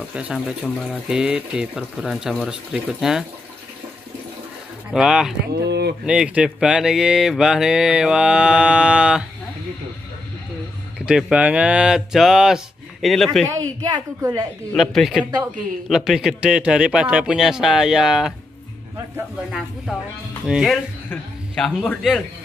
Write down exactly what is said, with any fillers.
Oke, sampai jumpa lagi di perburuan jamur berikutnya. Wah, nih gede banget nih, Mbah nih. Wah, gede banget, Jos. Ini lebih lebih gede, lebih gede daripada punya saya. Nih. Jamur, Del.